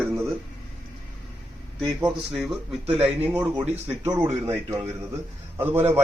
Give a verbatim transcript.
വരുന്നത് three fourth sleeve വിത്ത് ലൈനിങ്ങോട് കൂടി സ്ലിറ്റോട് കൂടി വരുന്ന ഐറ്റമാണ് വരുന്നത്. അതുപോലെ